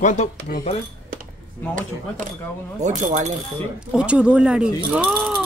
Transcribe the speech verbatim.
¿Cuánto? ¿Preguntarle? No, ocho cuesta por cada uno. ocho vale. ocho dólares. Sí. ¡Oh!